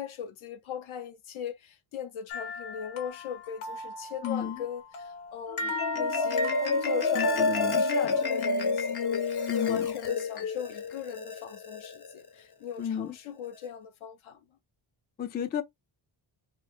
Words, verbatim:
手机抛开一切电子产品联络设备，就是切断跟嗯那些工作上的同事啊之类的联系，就完全的享受一个人的放松时间。你有尝嗯，试过这样的方法吗？我觉得